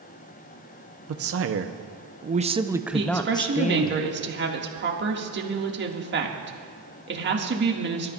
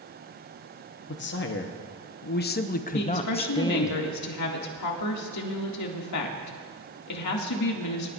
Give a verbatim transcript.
But sire, we simply could The not expression stand... demaker is to have its proper stimulative effect. It has to be administered